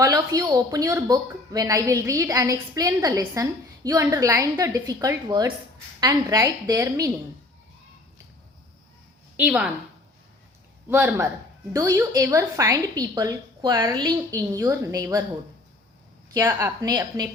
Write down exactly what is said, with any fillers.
All of you open your book. When I will read and explain the lesson, you underline the difficult words and write their meaning. Ivan. Wormer. Do you ever find people quarreling in your neighborhood? क्या आपने अपने